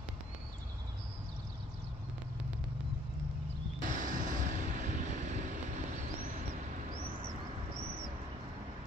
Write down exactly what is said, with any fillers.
(no speech)